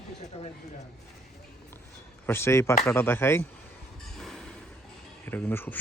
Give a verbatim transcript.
ফার্স্টে এই পাকড়াটা দেখাই, এটা কিন্তু খুব